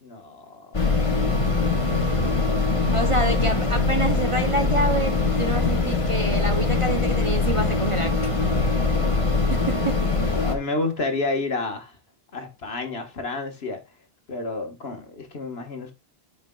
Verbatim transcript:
No. O sea, de que apenas cerráis la llave, tú no vas a sentir que la agüita caliente que tenía encima se congelar. A mí me gustaría ir a, a España, a Francia, pero con, es que me imagino